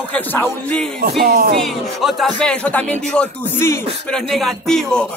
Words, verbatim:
Shaolin, sí, sí, otra vez, yo también digo tú sí, pero es negativo.